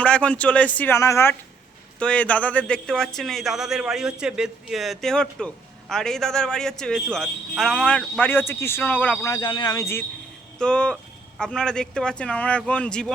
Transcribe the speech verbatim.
আমরা এখন চলে এসেছি রানাঘাট। তো এই দাদাদের দেখতে পাচ্ছেন, এই দাদাদের বাড়ি হচ্ছে তেহট্ট, আর এই দাদার বাড়ি হচ্ছে বেথুয়াত, আর আমার বাড়ি হচ্ছে কৃষ্ণনগর। আপনারা জানেন আমি জিৎ। তো আপনারা দেখতে পাচ্ছেন আমরা এখন জীবন